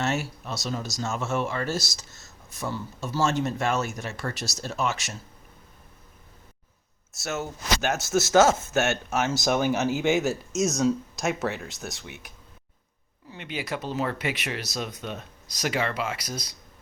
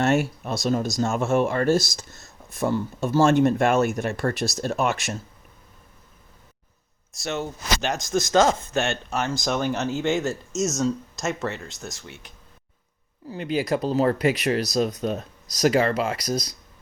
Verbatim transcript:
I, also known as Navajo artist, from of Monument Valley that I purchased at auction. So that's the stuff that I'm selling on eBay that isn't typewriters this week. Maybe a couple of more pictures of the cigar boxes.